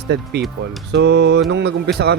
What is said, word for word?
people. So, nung nag-umpisa kami